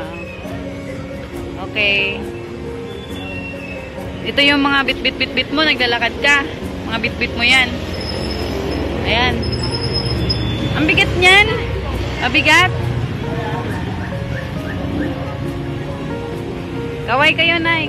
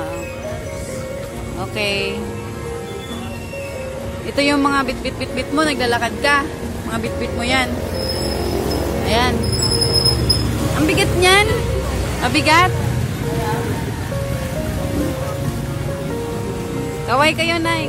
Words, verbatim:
Okay. Ito yung mga bit-bit-bit-bit mo. Naglalakad ka. Mga bit-bit mo yan. Ayan. Ang bigat niyan. Mabigat. Kaway kayo, Nay.